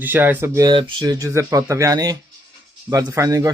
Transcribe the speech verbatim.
Dzisiaj sobie przy Giuseppe Ottaviani, bardzo fajny gość.